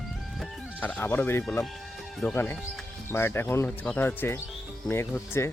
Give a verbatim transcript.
আর আবারও বেরিয়ে পড়লাম দোকানে। বাট এখন হচ্ছে কথা হচ্ছে মেঘ হচ্ছে,